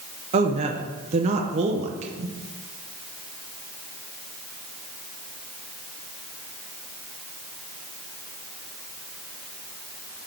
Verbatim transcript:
Oh no, they're not all like him.